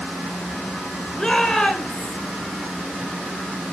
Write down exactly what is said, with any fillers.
Run!